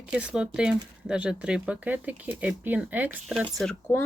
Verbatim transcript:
кислоти, навіть три пакетики, Епін Екстра, циркон.